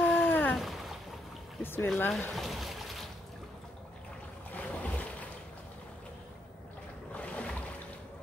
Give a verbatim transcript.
Bismillah.